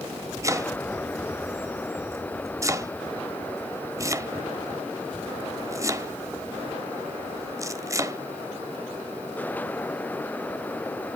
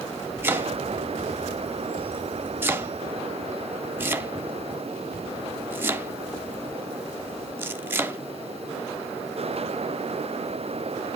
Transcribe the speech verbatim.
(no speech)